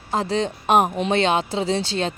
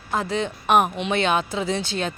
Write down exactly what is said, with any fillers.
അത് ആ ഉമ്മ യാത്ര അധികം ചെയ്യാത്ത